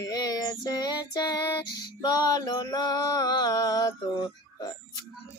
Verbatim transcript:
এসেছে বলো না তো।